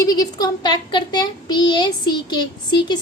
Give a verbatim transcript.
भी गिफ्ट को हम पैक करते हैं, पी ए सी के, सी के